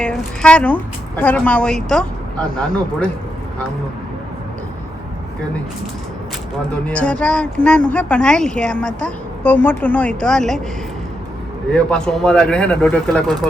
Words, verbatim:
સારું ઘરમાં હોય તો આ નાનો પડે આમનો કે નહીં વાંધો નહીં જરાક નાનું હે પણ હાલ છે આમાં તા બહુ મોટું ન હોય તો હાલે એ પાછો અમારે આગળ હે ને દોઢ કલાક